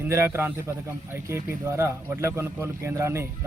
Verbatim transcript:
ఇందిరా క్రాంతి పథకం ఐకేపీ ద్వారా వడ్ల కొనుగోలు కేంద్రాన్ని